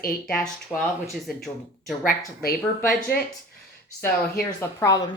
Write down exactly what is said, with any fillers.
eight dash twelve, which is a direct labor budget. So here's the problem